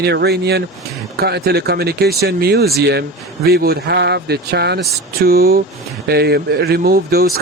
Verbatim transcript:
Iranian Telecommunication Museum, we would have the chance to uh, remove those